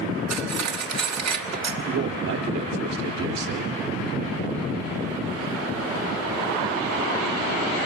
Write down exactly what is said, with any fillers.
Walk like an exhausted gypsy.